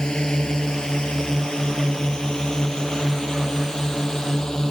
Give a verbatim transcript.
(no speech)